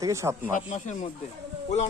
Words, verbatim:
থেকে সাত মাস সাত মাসের মধ্যে